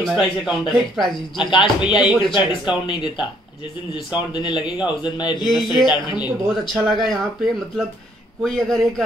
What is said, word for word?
Price का counter है, आकाश भैया एक रुपया डिस्काउंट नहीं देता, जिस दिन डिस्काउंट देने लगेगा उस दिन मैं बिजनेस से रिटायरमेंट ले लूंगा। हमको बहुत अच्छा लगा यहाँ पे, मतलब कोई अगर एक